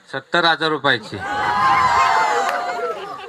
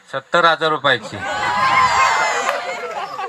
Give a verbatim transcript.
सत्तर हजार रुपयाची.